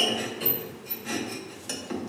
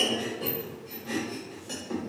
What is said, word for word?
(no speech)